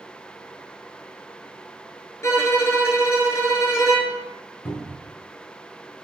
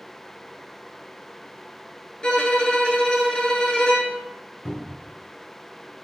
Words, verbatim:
(no speech)